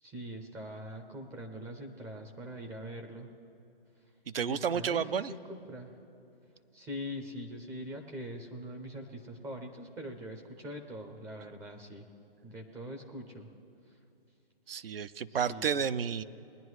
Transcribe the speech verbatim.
Sí, estaba comprando las entradas para ir a verlo. ¿Y te Y gusta está mucho Bad Bunny? difícil comprar. Sí, sí, yo sí diría que es uno de mis artistas favoritos, pero yo escucho de todo, la verdad, sí. De todo escucho. Sí, es que parte Sí. de mi,